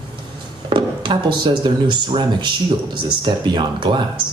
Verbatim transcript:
Apple says their new ceramic shield is a step beyond glass.